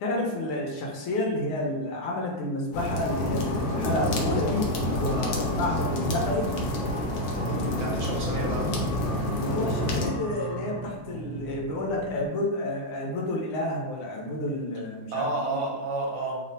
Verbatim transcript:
تعرف ال الشخصية اللي هي ال عملت المذبحة اللي هي في الحلقة الأولى دي وقطّعها واتدخلت؟ يعني شخصية بقى؟ هو الشخصية اللي هي بتاعة ال بيقول لك اعبد اعبدوا الإله والّا اعبدوا ال مش آه، عارف آه، إيه. آه، آه.